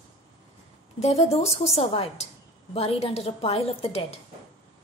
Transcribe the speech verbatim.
There were those who survived, buried under a pile of the dead.